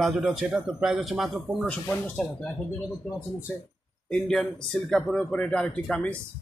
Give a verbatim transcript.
প্লাজোটা হচ্ছে এটা, তো প্রাইস হচ্ছে মাত্র পনেরোশো পঞ্চাশ টাকা। তো এখন যেটা দেখতে পাচ্ছেন হচ্ছে ইন্ডিয়ান সিল্ক কাপড়ের উপরে এটা আরেকটি কামিজ।